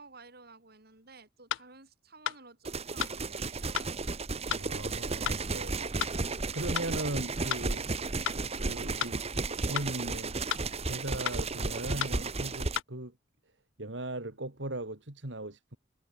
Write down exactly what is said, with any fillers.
가 일어나고 있는데 또 다른 차원으로 좀 그러면은 그, 그, 그 영화를 꼭 보라고 추천하고 싶은